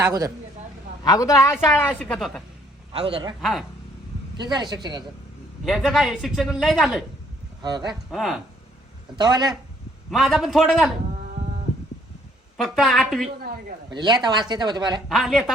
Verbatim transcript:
अगोदर अगोदर हा शाळा शिकत होता अगोदर ना हा किती झालं शिक्षण याचं याचं काय शिक्षण लय झालं हो का हा तवाला माझा पण थोडं झालं फक्त आठवी म्हणजे लिहिता वाचता येतं तुम्हाला हा लिहिता